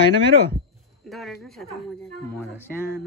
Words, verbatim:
हैन मेरो मजा सानो